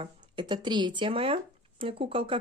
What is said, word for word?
Это третья моя куколка.